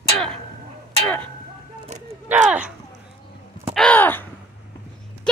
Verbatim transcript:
Uh, uh, uh.